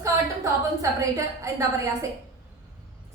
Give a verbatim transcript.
സ്കേർട്ടും ടോപ്പും സെപ്പറേറ്റ് എന്താ പറയാ